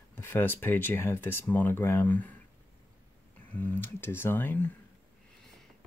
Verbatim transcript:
The first page you have this monogram mm, design.